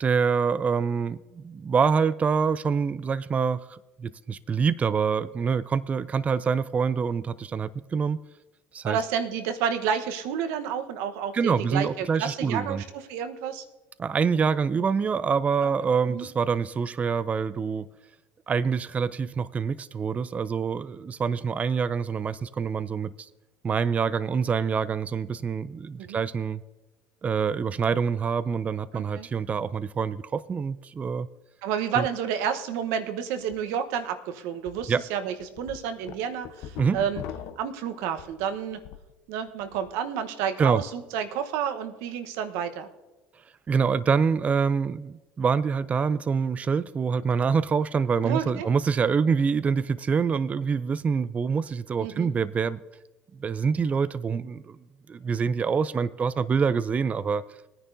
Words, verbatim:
Der, ähm, war halt da schon, sage ich mal, jetzt nicht beliebt, aber, ne, konnte kannte halt seine Freunde und hat dich dann halt mitgenommen. Das War das heißt denn die das war die gleiche Schule dann auch und auch auch die genau, die wir sind auf die gleiche gleiche Klasse, Schule gegangen. Jahrgangsstufe, irgendwas? A einen Jahrgang über mir, aber, Okay. ähm, Mhm. das war dann nicht so schwer, weil du eigentlich relativ noch gemixt wurdest. Also, es war nicht nur ein Jahrgang, sondern meistens konnte man so mit meinem Jahrgang und seinem Jahrgang so 'n bisschen die Mhm. gleichen, äh, Überschneidungen haben und dann hat man halt Okay. hier und da auch mal die Freunde getroffen und, äh, Aber wie war ja. denn so der erste Moment? Du bist jetzt in New York dann abgeflogen. Du Ja. wusstest ja, welches Bundesland, Indiana, Mhm. ähm, am Flughafen. Dann, ne, man kommt an, man steigt aus, Genau. sucht seinen Koffer und wie ging's dann weiter? Genau, dann, ähm, waren die halt da mit so 'nem Schild, wo halt mein Name drauf stand, weil man muss halt man Okay. muss sich ja irgendwie identifizieren und irgendwie wissen, wo muss ich jetzt überhaupt hin? Mhm. Wer wer wer sind die Leute? Wo wie sehen die aus? Ich meine, du hast mal Bilder gesehen, aber